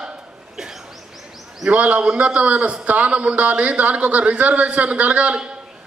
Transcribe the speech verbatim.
ఇవాళ ఉన్నతమైన స్థానం ఉండాలి, దానికి ఒక రిజర్వేషన్ కలగాలి.